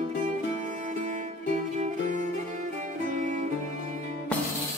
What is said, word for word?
(no speech)